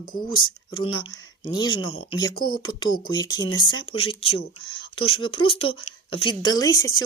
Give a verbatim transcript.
гус, руна ніжного, м'якого потоку, який несе по життю. Тож ви просто віддалися цьому.